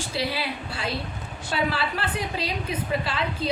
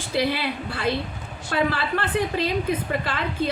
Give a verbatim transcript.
पूछते हैं, भाई परमात्मा से प्रेम किस प्रकार किया